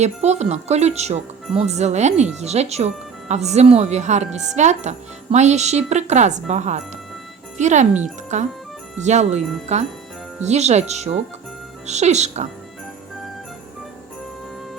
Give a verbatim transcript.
Є повно колючок, мов зелений їжачок, а в зимові гарні свята має ще й прикрас багато. Пірамідка, ялинка, їжачок, шишка.